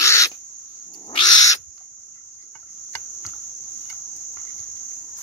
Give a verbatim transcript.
(no speech)